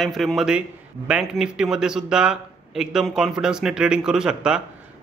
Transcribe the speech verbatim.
Time frame मध्ये bank Nifty मध्ये सुद्धा एकदम कॉन्फिडन्सने ट्रेडिंग करू शकता।